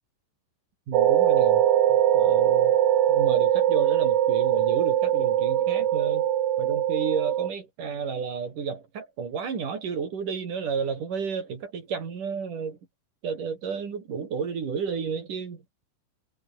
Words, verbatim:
Ừ, đúng rồi nè. Rồi, mời được khách vô đó là một chuyện, mà giữ được khách là một chuyện khác nữa. Mà trong khi ờ, có mấy ca là là tôi gặp khách còn quá nhỏ chưa đủ tuổi đi nữa, là là cũng phải tìm cách để chăm nó cho tới tới lúc đủ tuổi để đi gửi đi nữa chứ.